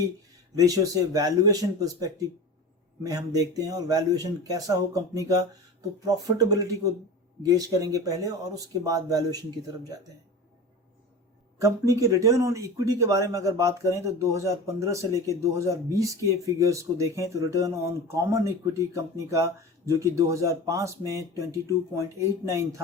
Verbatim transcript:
Ratio से valuation perspective में हम देखते हैं और वैल्यूएशन कैसा हो कंपनी का, तो प्रॉफिटेबिलिटी को गेज करेंगे पहले और उसके बाद वैल्यूएशन की तरफ जाते हैं। कंपनी के रिटर्न ऑन इक्विटी के बारे में अगर बात करें तो दो हज़ार पंद्रह से लेकर दो हज़ार बीस के फिगर्स को देखें तो return on common equity company का जो कि दो हज़ार पाँच में बाईस पॉइंट आठ नौ था